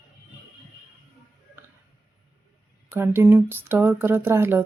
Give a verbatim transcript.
continue स्टर करत राहिलं